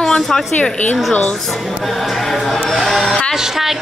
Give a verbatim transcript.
want to talk to your angels. Hashtag